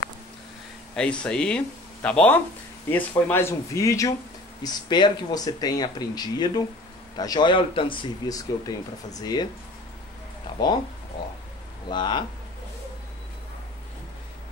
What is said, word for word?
É isso aí, tá bom? Esse foi mais um vídeo. Espero que você tenha aprendido. Tá joia? Olha o tanto de serviço que eu tenho pra fazer. Tá bom? Ó, lá.